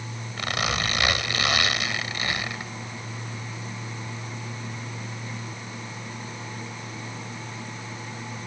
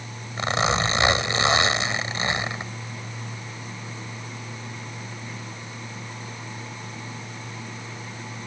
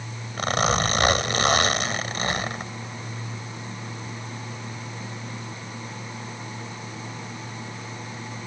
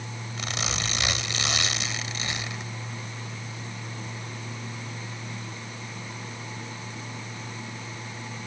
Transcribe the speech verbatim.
(no speech)